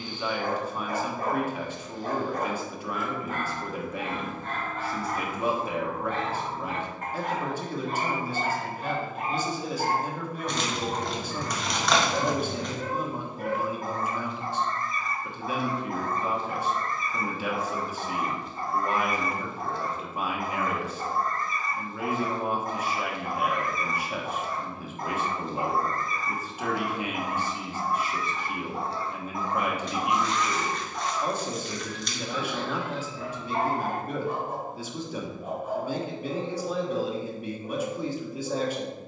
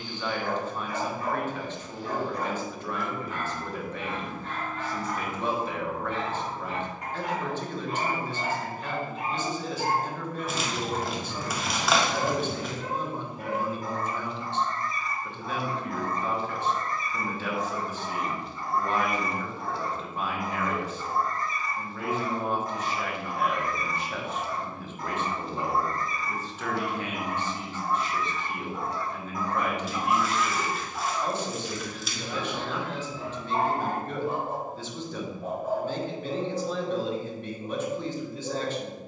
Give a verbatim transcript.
desired to find some pretext for war against the Dryopians for their bane, since they dwelt there reckless of right. At the particular time this incident happened, Missus Edison and her family were away in the summer, always staying at Alma Home on the Orange Mountains. But to them appeared Glaucus, from the depths of the sea, the wise interpreter of divine Nereus, and raising aloft his shaggy head and chest from his waist below, with sturdy hand he seized the ship's keel, and then cried to the eager crew, "Also say the king that I shall not ask them to make the amount good." This was done, the Make admitting its liability and being much pleased with this action,